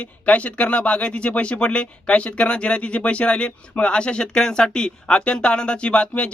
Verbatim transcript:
काही शेतकऱ्यांना बागायतीचे पैसे पडले, काही शेतकऱ्यांना जिरायतीचे पैसे राहिले। मग अशा शेतकऱ्यांसाठी अत्यंत आनंदाची बातमी